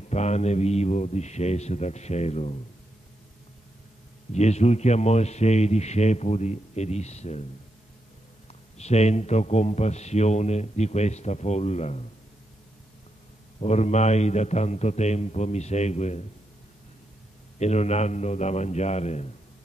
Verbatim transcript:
pane vivo disceso dal cielo. Gesù chiamò a sé i discepoli e disse: sento compassione di questa folla. Ormai da tanto tempo mi segue e non hanno da mangiare.